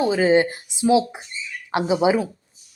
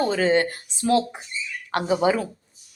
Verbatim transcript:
ஒரு ஸ்மோக் அங்கே வரும்.